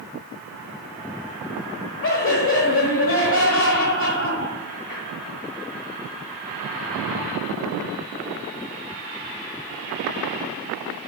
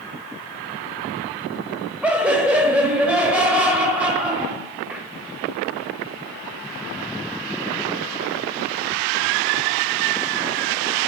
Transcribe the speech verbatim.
(no speech)